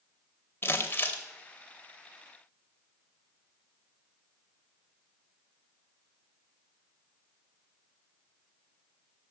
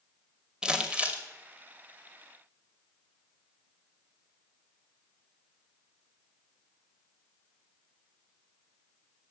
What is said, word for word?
(no speech)